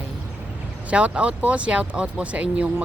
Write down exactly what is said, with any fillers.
Shout out po, shout out po sa inyong